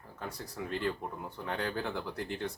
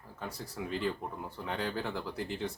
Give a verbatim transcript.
Construction video போட்டிருந்தோம். So நிறைய பேர் அதை பற்றி டீட்டெயில்ஸ்